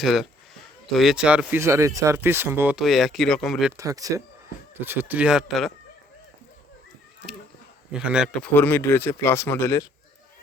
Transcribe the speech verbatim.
হাজার। তো এ চার পিস আর এ চার পিস সম্ভবত একই রকম রেট থাকছে, তো ছত্রিশ হাজার টাকা। এখানে একটা ফোর মিড রয়েছে প্লাস মডেলের।